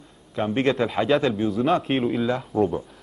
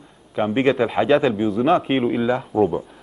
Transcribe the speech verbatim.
كان بقت الحاجات اللي بيوزنوها كيلو الا ربع.